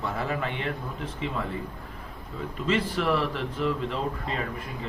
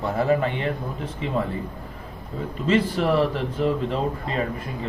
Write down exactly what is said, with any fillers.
पाहायला नाही आहेस म्हणून ती स्कीम आली, तुम्हीच त्यांचं विदाऊट फी ॲडमिशन केलं